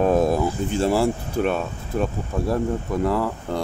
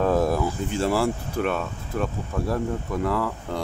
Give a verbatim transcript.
Euh, évidemment, toute la, toute la propagande qu'on a. Euh,